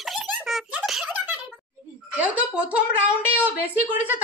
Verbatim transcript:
যেহেতু প্রথম রাউন্ডে ও বেশি করেছে